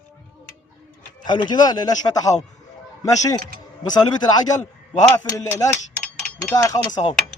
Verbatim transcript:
حلو كده. القلاش فتح اهو ماشي بصليبه العجل، وهقفل القلاش بتاعي خالص اهو.